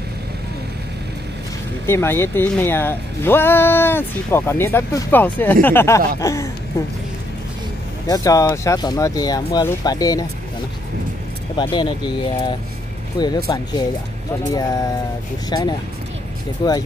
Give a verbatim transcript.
Thì mà cái tí này lúa chỉ bỏ cả nét đã bứt bỏ xưa. Nếu cho sát tụi nó thì mua lúa bà đen này, cái bà đen này thì cuối lúa bản chè cho đi củ sấy này, thì tôi